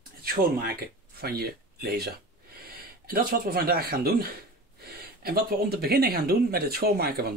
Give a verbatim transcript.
het schoonmaken van je laser. En dat is wat we vandaag gaan doen. En wat we om te beginnen gaan doen met het schoonmaken van